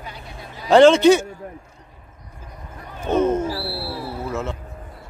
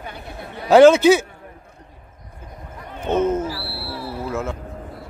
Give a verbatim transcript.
Allez, on est qui? Oh là là.